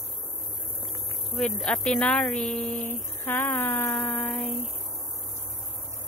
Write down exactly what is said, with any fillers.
with Atinari. Hi.